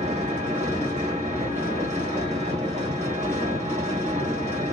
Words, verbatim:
(no speech)